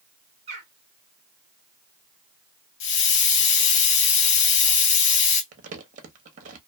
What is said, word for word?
(no speech)